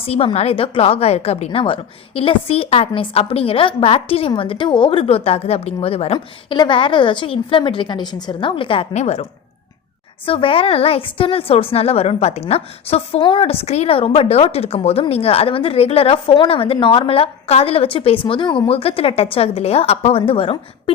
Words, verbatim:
சீபம்னால ஏதோ கிளாக் ஆயிருக்கு அப்படின்னா வரும். இல்லை சி ஆக்னேஸ் அப்படிங்கிற பாக்டீரியம் வந்துட்டு ஓவர் க்ரோத் ஆகுது அப்படிங்கும்போது வரும். இல்லை வேறு ஏதாச்சும் இன்ஃப்ளமேட்டரி கண்டிஷன்ஸ் இருந்தால் உங்களுக்கு ஆக்னே வரும். ஸோ வேறு நல்லா எக்ஸ்டர்னல் சோர்ஸ்னால வரும்னு பார்த்தீங்கன்னா, ஸோ ஃபோனோட ஸ்க்ரீனில் ரொம்ப டர்ட் இருக்கும்போதும் நீங்கள் அதை வந்து ரெகுலராக ஃபோனை வந்து நார்மலாக காதில் வச்சு பேசும்போது உங்கள் முகத்தில் டச் ஆகுது இல்லையா, அப்போ வந்து வரும்.